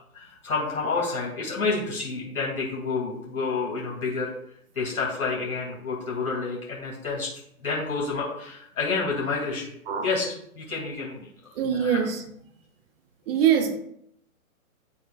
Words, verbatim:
from from our side. It's amazing to see. Then they could go go you know bigger. They start flying again, go to the rural lake, and then then, st- then goes the mi- again with the migration. Yes, you can you can. Uh, Yes, yes,